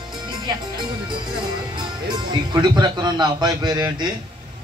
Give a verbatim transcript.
ఈ కుడి ప్రక్కన ఉన్న అబ్బాయి పేరేంటి?